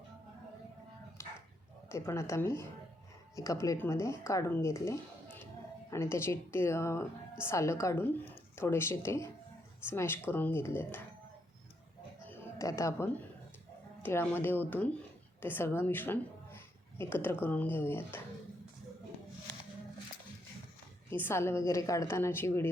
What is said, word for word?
ते पण आता मी एका प्लेटमध्ये काढून घेतले आणि त्याची टी सालं काढून थोडेसे ते स्मॅश करून घेतलेत. त्यात आपण तिळामध्ये ओतून ते सगळं मिश्रण एकत्र करून घेऊयात. ही सालं वगैरे काढतानाची व्हिडिओ